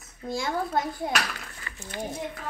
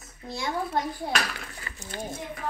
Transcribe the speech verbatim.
你要不要翻下来？